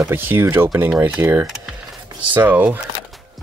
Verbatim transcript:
Up a huge opening right here. So